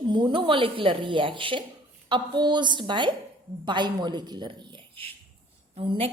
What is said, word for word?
monomolecular reaction opposed by bimolecular reaction. Now next